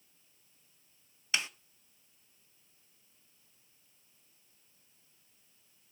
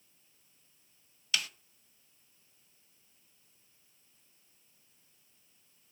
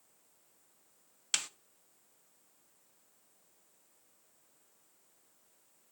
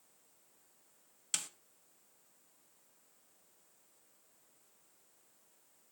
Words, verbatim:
(no speech)